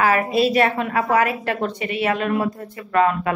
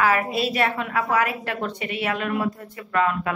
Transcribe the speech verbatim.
আর এই যে এখন আপু আরেকটা করছে, এটা ইয়েলোর মধ্যে হচ্ছে ব্রাউন কালার।